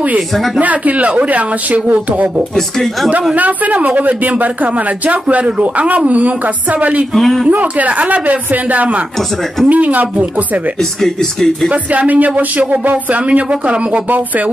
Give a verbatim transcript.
ne akilla ori anga shego togobo donc na fena mago be den barka mana jaku ya do anga munun ka sabali no kera ala be fenda ma mi nga bun ko sebe parce que amenye bo shego bo fe amenye bo kala mo bo fe